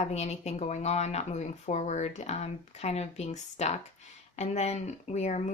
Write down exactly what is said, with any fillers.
having anything going on, not moving forward, um, kind of being stuck. And then we are moving